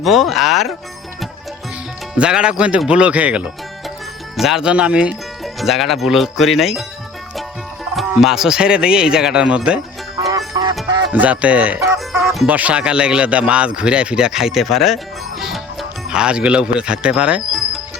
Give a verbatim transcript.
আর জায়গাটা কিন্তু ব্লক হয়ে গেল, যার জন্য আমি জায়গাটা ব্লক করি নাই, মাছও ছেড়ে দিই এই জায়গাটার মধ্যে, যাতে বর্ষাকালে গেলে মাছ ঘুরে ফিরে খাইতে পারে, হাঁসগুলো উপরে থাকতে পারে।